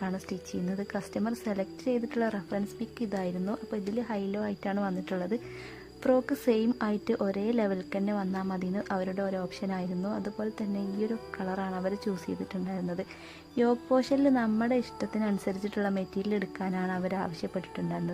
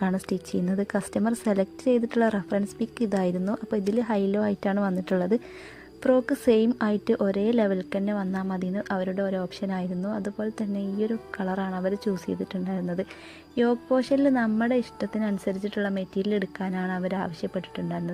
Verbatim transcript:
ആണ് സ്റ്റിച്ച് ചെയ്യുന്നത്. Customer select ചെയ്തിട്ടുള്ള റെഫറൻസ് പിക്ക് ഇതായിരുന്നു. അപ്പോൾ ഇതിൽ ഹൈലോ ആയിട്ടാണ് വന്നിട്ടുള്ളത്. ഫ്രോക്ക് സെയിം ആയിട്ട് ഒരേ ലെവലിൽ തന്നെ വന്നാൽ മതിയെന്ന് അവരുടെ ഒരു ഓപ്ഷൻ ആയിരുന്നു. അതുപോലെ തന്നെ ഈ ഒരു കളറാണ് അവർ ചൂസ് ചെയ്തിട്ടുണ്ടായിരുന്നത്. യോക്ക് പോർഷനിൽ നമ്മുടെ ഇഷ്ടത്തിനനുസരിച്ചിട്ടുള്ള മെറ്റീരിയൽ എടുക്കാനാണ് അവർ ആവശ്യപ്പെട്ടിട്ടുണ്ടായിരുന്നത്.